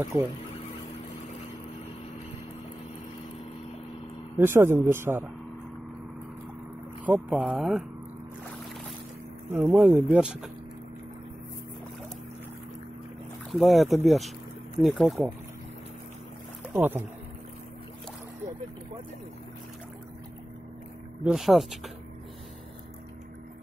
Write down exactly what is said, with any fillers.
Такое. Еще один без шара. Хопа. Нормальный бершик. Да, это берш, не колков. Вот он. Бершарчик.